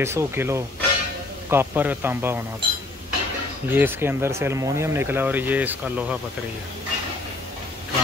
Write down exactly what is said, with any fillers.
सौ kilo copper तांबा होना। ये इसके अंदर से एल्युमिनियम निकला और ये इसका लोहा पतरी है।